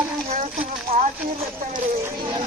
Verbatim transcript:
மாற்றி